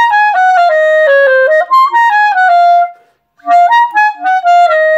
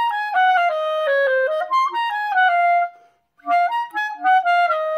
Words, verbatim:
(no speech)